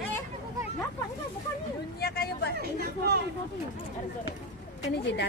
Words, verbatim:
Dunia kayu ba? Kani jeda.